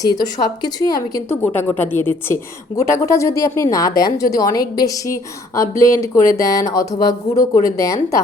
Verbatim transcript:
তো সব কিছুই আমি কিন্তু গোটা গোটা দিয়ে দিচ্ছি। গোটা গোটা যদি আপনি না দেন, যদি অনেক বেশি ব্লেন্ড করে দেন অথবা গুঁড়ো করে দেন তা